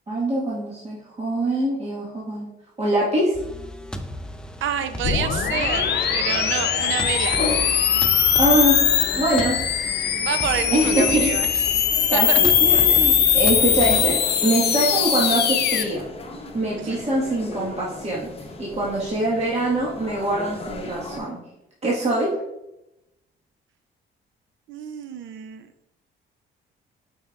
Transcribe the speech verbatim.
Alto cuando soy joven y bajo con... ¿Un lápiz? Ay, podría ser, pero no, una vela. Ah, bueno. Va por el mismo camino igual. Casi. Escucha este. Me sacan cuando hace frío, me pisan sin compasión y cuando llega el verano me guardan sin razón. ¿Qué soy?